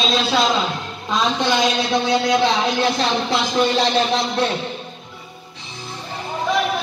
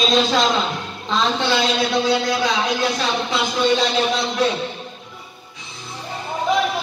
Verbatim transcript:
Eliasar, antalayan ito yan nira, Eliasar, pass ko ilalim, number